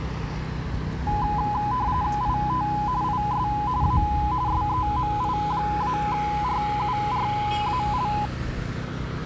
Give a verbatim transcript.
(no speech)